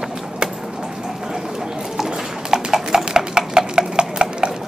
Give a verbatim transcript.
(no speech)